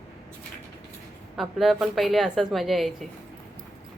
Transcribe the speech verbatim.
आपल्याला पण पहिले असंच मजा यायची.